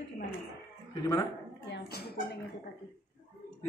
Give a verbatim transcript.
Gimana? Gimana? Yang buku kuning itu tadi.